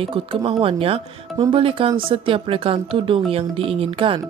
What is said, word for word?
ikut kemauannya membelikan setiap rekan tudung yang diinginkan.